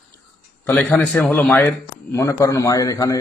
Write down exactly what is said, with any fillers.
তাহলে এখানে সেম হলো মায়ের, মনে করেন মায়ের এখানে